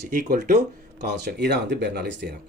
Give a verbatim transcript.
equal to constant. இதான் வந்து பெர்னாலிஸ் theorem.